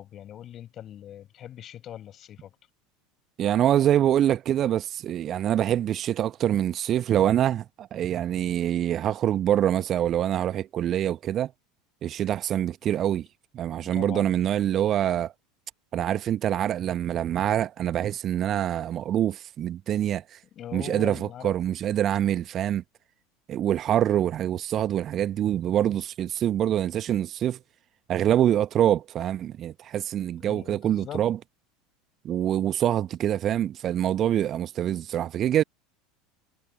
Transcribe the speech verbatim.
طب يعني قول لي انت اللي بتحب الشتاء ولا الصيف اكتر؟ يعني هو زي بقول لك كده، بس يعني انا بحب الشتاء اكتر من الصيف. لو انا يعني هخرج بره مثلا، او لو انا هروح الكليه وكده، الشتاء احسن بكتير قوي. فاهم؟ عشان برضه انا طبعا. من النوع اللي هو، انا عارف انت العرق، لما لما اعرق انا بحس ان انا مقروف من الدنيا، مش قادر هو افكر العرق. ومش قادر اعمل. فاهم؟ والحر والحاجة والصهد والحاجات دي. وبرضه الص- الصيف برضه ما ننساش ان الصيف اغلبه بيبقى تراب. فاهم؟ يعني تحس ان الجو كده كله بالظبط. تراب و- وصهد كده. فاهم؟ فالموضوع بيبقى مستفز الصراحه، فكده كده